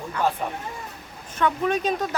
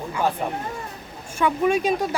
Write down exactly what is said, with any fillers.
সবগুলোই কিন্তু